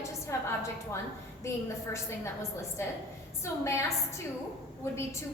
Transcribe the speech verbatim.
just have object one being the first thing that was listed. So mass two would be two